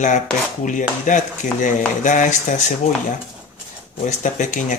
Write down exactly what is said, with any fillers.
La peculiaridad que le da esta cebolla o esta pequeña